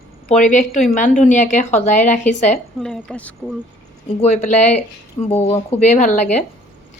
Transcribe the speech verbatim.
পৰিৱেশটো ইমান ধুনীয়াকৈ সজাই ৰাখিছে স্কুল গৈ পেলাই খুবেই ভাল লাগে।